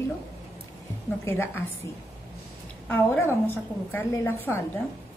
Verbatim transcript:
Nos queda así. Ahora vamos a colocarle la falda